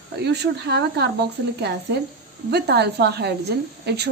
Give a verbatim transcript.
you should have a carboxylic acid with alpha hydrogen. It should